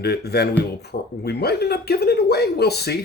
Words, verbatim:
then we will, we might end up giving it away. We'll see.